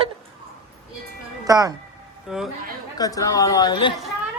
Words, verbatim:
તાન તો કચરા વાળો આવ્યો લે